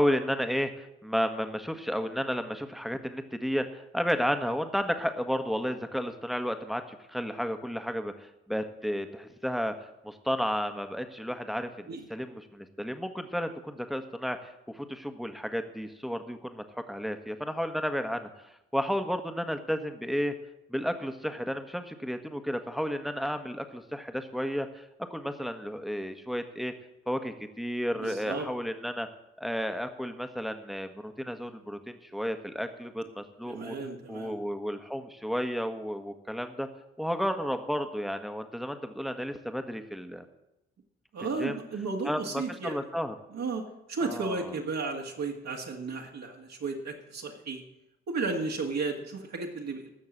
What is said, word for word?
باحاول إن أنا إيه، ما ما ما أشوفش أو إن أنا لمّا أشوف الحاجات النت ديّة أبعد عنها، وأنت عندك حق برضه والله الذكاء الاصطناعي الوقتي ما عادش بيخلّي حاجة كل حاجة ب بقت تحسّها مصطنعة، ما بقتش الواحد عارف إن السليم مش من السليم، ممكن فعلًا تكون ذكاء اصطناعي وفوتوشوب والحاجات دي، الصور دي يكون مضحوك عليها فيها، فأنا هاحاول إن أنا أبعد عنها، وهاحاول برضه إن أنا ألتزم بإيه، بالأكل الصحّي ده، أنا مش هامشي كرياتين وكده، فاحاول إن أنا أعمل الأكل الصحّي ده شوية، آكل مثلًا ل آآ شوية إيه، فواكه كتير، آآ بالضبط. أحاول إن أنا آآ آكل مثلًا بروتين، أزوّد البروتين شوية في الأكل، بيض مسلوق و تمام، و تمام. و ولحوم شوية و والكلام ده، وهاجرّب برضه يعني هو أنت زي ما أنت بتقول أنا لسه بدري في ال في آه، الgym الم الموضوع فما فيش بسيط إلا يعني. شهر. آه، شوية فواكه آه، بقى، على شوية عسل نحل، على شوية أكل صحّي، وابعد عن النشويات، وشوف الحاجات اللي ب